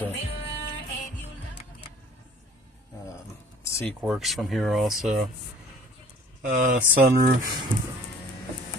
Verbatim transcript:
Um, Seek works from here also. Uh, sunroof.